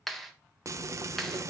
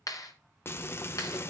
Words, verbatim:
(no speech)